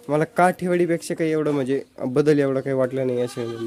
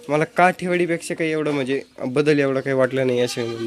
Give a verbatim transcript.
मला काठेवाडीपेक्षा काही एवढं म्हणजे बदल एवढा काही वाटला नाही असे.